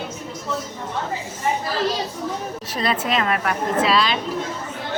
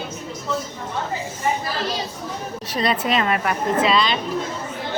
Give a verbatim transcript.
এসে গেছে আমার পাপড়ি চাট।